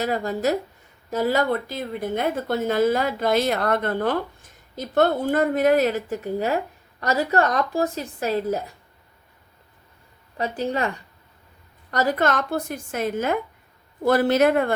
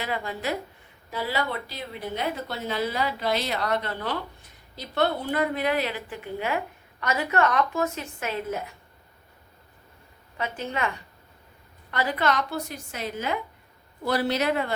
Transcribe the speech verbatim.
நேரம் வந்து நல்லா ஒட்டி விடுங்க. இது கொஞ்சம் நல்லா ட்ரை ஆகணும். இப்போ இன்னொரு மிரர் எடுத்துக்குங்க. அதுக்கு ஆப்போசிட் சைடில் பார்த்தீங்களா, அதுக்கு ஆப்போசிட் சைடில் ஒரு மிரரை